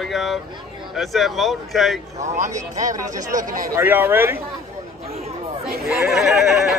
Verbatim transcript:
There we go. That's that molten cake. Oh, I'm getting cavities just looking at it. Are y'all ready? Yeah.